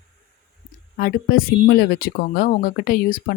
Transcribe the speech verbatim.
அடுப்பை சிம்மில் வச்சுக்கோங்க. உங்கள்கிட்ட யூஸ் பண்ண